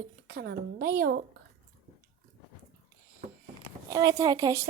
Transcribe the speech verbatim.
kanalımda yok. Evet arkadaşlar.